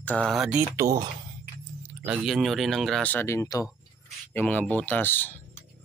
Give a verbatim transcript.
Ka dito, lagyan nyo rin ng grasa din to, yung mga butas.